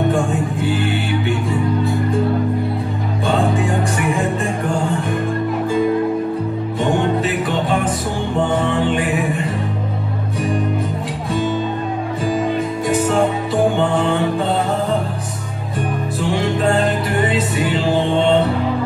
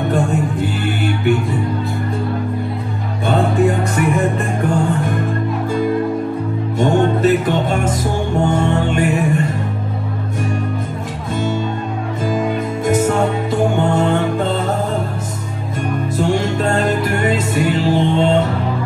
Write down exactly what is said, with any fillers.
Kain hiipit, paatiaksi hetekaan. Muuttiko asumaan ja sattumaan taas sun täytyisi luottaa.